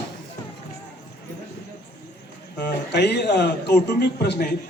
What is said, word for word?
काही कौटुंबिक प्रश्न आहेत.